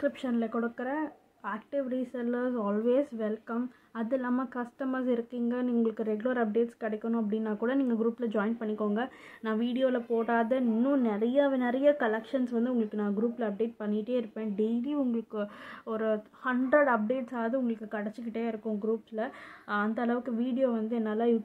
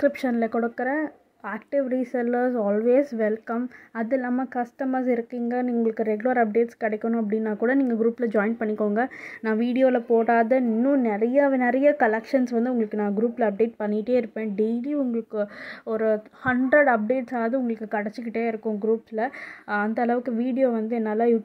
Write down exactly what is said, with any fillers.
டிஸ்கிரிப்ஷனில் கொடுக்குறேன். Active resellers always welcome. அது இல்லாமல் கஸ்டமர்ஸ் இருக்கீங்க, உங்களுக்கு ரெகுலர் அப்டேட்ஸ் கிடைக்கணும் அப்படின்னா கூட நீங்கள் குரூப்பில் ஜாயின் பண்ணிக்கோங்க. நான் வீடியோவில் போடாத இன்னும் நிறைய நிறைய கலெக்ஷன்ஸ் வந்து உங்களுக்கு நான் குரூப்பில் அப்டேட் பண்ணிகிட்டே இருப்பேன். டெய்லி உங்களுக்கு ஒரு ஹண்ட்ரட் அப்டேட்ஸ் ஆகுது உங்களுக்கு கிடச்சிக்கிட்டே இருக்கும் குரூப்ஸில். அந்த அளவுக்கு வீடியோ வந்து என்னால்